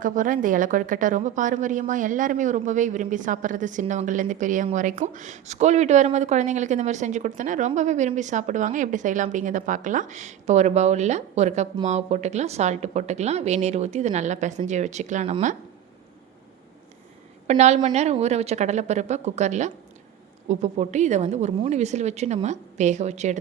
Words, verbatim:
போகிற இந்த இலை கொழுக்கட்டை ரொம்ப பாரம்பரியமாக எல்லாருமே ரொம்பவே விரும்பி சாப்பிட்றது, சின்னவங்கலேருந்து பெரியவங்க வரைக்கும். ஸ்கூல் விட்டு வரும்போது குழந்தைங்களுக்கு இந்த மாதிரி செஞ்சு கொடுத்தோன்னா ரொம்பவே விரும்பி சாப்பிடுவாங்க. எப்படி செய்யலாம் அப்படிங்கிறத பார்க்கலாம். இப்போ ஒரு பவுலில் ஒரு கப் மாவு போட்டுக்கலாம், சால்ட்டு போட்டுக்கலாம், வெந்நீர் ஊற்றி இதை நல்லா பிசைஞ்சு வச்சுக்கலாம். நம்ம இப்போ நாலு மணி நேரம் ஊற வச்ச கடலைப்பருப்பை குக்கரில் உப்பு போட்டு இதை வந்து ஒரு மூணு விசில் வச்சு நம்ம வேக வச்சு எடுத்து